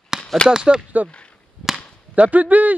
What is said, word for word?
Attends, stop, stop. T'as plus de billes.